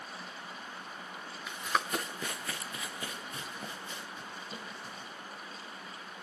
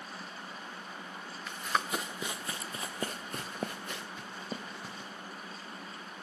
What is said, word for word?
(no speech)